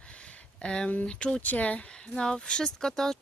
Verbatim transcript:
um, czucie, no wszystko to,